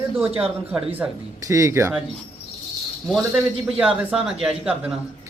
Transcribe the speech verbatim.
ਤੇ ਦੋ ਚਾਰ ਦਿਨ ਖੜ ਵੀ ਸਕਦੀ ਹੈ। ਠੀਕ ਆ ਹਾਂਜੀ। ਮੁੱਲ ਤੇ ਵਿੱਚ ਹੀ ਬਾਜ਼ਾਰ ਦੇ ਹਿਸਾਬ ਨਾਲ ਜਾਇਜ਼ ਕਰ ਦੇਣਾ।